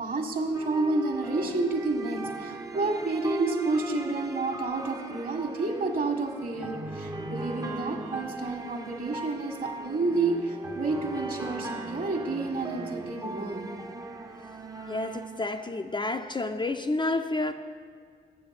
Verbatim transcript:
Passed down from one generation to the next, where parents push children not out of cruelty but out of fear, believing that constant competition is the only way to ensure security in an uncertain world. Yes, exactly. That generational fear